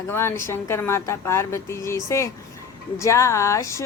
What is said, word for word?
भगवान शंकर माता पार्वती जी से जा